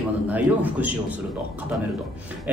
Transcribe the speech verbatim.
今の内容を復習をすると固めると。